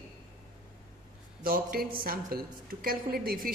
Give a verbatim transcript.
The obtained sample to calculate the efficiency